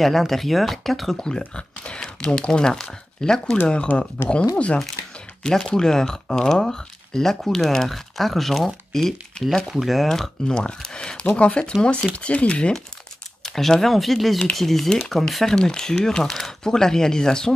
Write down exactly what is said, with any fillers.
à l'intérieur quatre couleurs. Donc on a la couleur bronze, la couleur or, la couleur argent et la couleur noire. Donc en fait moi ces petits rivets, j'avais envie de les utiliser comme fermeture pour la réalisation